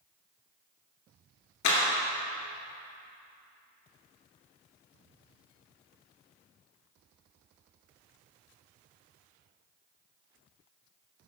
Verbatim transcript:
(no speech)